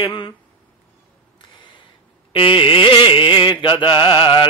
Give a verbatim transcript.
E gadal